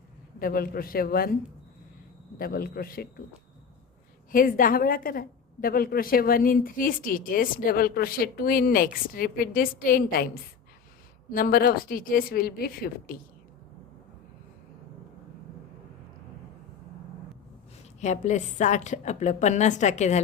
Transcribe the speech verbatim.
Double crochet one, double crochet to. हेच दहा वेळा करा. Double crochet one in three stitches, double crochet to in next. Repeat this ten times. Number of stitches will be fifty. हे आपले साठ आपलं पन्नास टाके झाले.